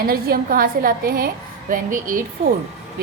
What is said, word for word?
Energy हम कहाँ से लाते हैं? When we eat food.